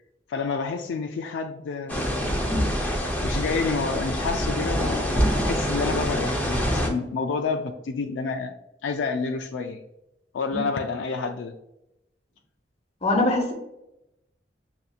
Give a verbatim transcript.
فلما بحس ان في حد مش جاي لي مش حاسه كده، بحس ان انا الموضوع ده ببتدي ان انا عايز اقلله شويه، هو اللي انا بعيد عن اي حد ده. وانا بحس